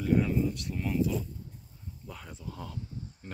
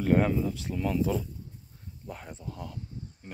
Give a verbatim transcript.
كل عام نفس المنظر، لاحظوا ها هم